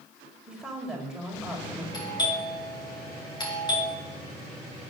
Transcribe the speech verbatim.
You found them, John? Oh,